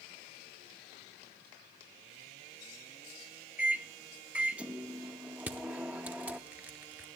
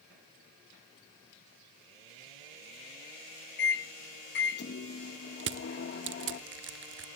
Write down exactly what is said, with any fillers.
(no speech)